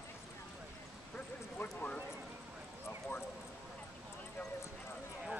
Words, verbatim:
Kristen Woodworth of Morton. Yeah.